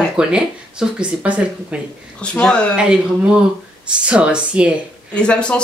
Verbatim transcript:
Elle connaît, sauf que c'est pas celle qu'on connaît. Franchement, euh... elle est vraiment sorcière. Les hameçons